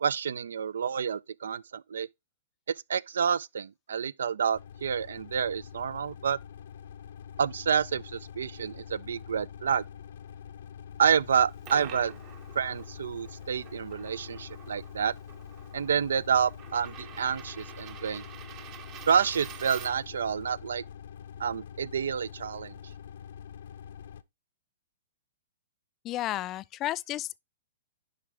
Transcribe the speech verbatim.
questioning your loyalty constantly. It's exhausting. A little doubt here and there is normal, but obsessive suspicion is a big red flag. I've uh, I've had friends who stayed in relationship like that and then ended up um being anxious and drained. Trust should feel natural, not like um a daily challenge. Yeah, trust is